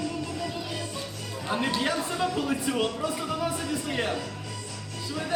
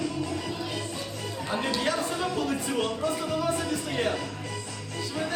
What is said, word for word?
А не б'єм себе по лицю, а просто до носа дістаємо.